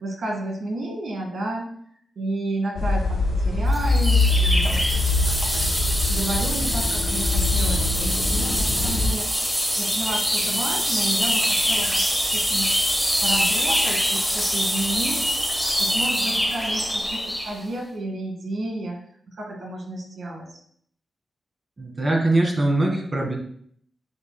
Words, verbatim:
высказывать мнение, да, и иногда я как-то теряюсь, и говорю не так, как мне хотелось. И я, на самом деле, я поняла, что это важно, и я бы хотела с этим поработать, что-то изменить. Вот, может быть, у тебя есть какие-то советы или идеи, как это можно сделать? Да, конечно, у многих